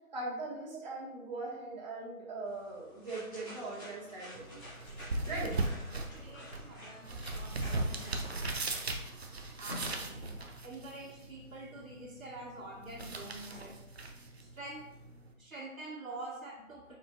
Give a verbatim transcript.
Cut the list and go ahead and uh, get get the order started. Right? Create modern uh, and encourage people to register as organ donors. Strength, strengthen laws to